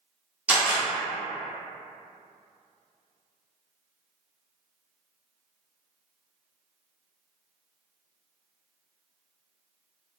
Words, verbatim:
(no speech)